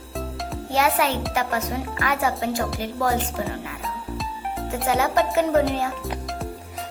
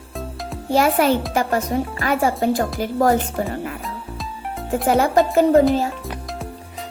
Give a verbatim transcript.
या साहित्यापासून आज आपण चॉकलेट बॉल्स बनवणार आहोत. तर चला पटकन बनवूया.